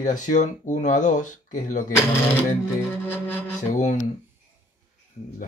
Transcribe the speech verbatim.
respiración uno a dos, que es lo que normalmente, según la